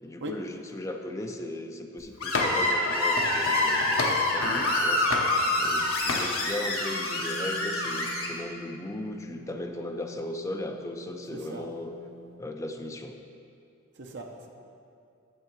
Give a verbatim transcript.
Et du coup, oui. le jutsu japonais, c'est, c'est possible que ce soit pas tu montes debout, tu t'amènes ton adversaire au sol, et après au sol, c'est, c'est vraiment euh, de la soumission. C'est ça.